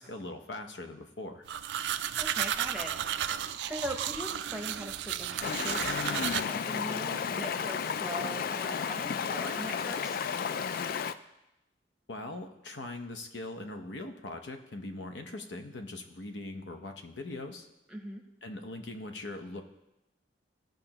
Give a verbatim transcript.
a little faster than before. Okay, got it. So, could you explain how to put in dishes and get those flow without organic first? While trying the skill in a real project can be more interesting than just reading or watching videos, Mm-hmm. and linking what you're lo-